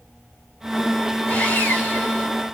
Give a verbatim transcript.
(no speech)